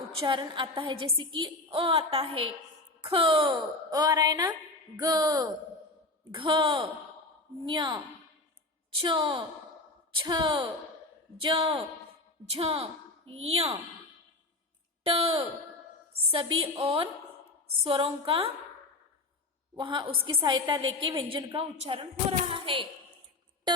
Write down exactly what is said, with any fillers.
उच्चारण आता है, जैसे कि अ आता है, ख, अ आ रहा है ना, ग, घ, ञ, च, छ, ज, झ, य, ट, सभी और स्वरों का वहां उसकी सहायता लेके व्यंजन का उच्चारण हो रहा है।